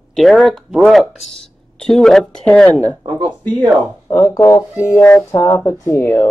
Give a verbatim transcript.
Derek Brooks, two of ten. Uncle Theo. Uncle Theo Tapatio.